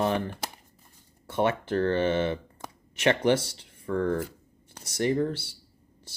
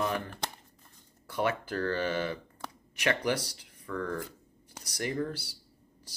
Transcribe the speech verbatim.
on collector uh, checklist for the Sabres.